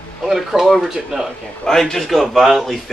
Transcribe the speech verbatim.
I'm gonna crawl over to. No, I can't crawl. I just got violently.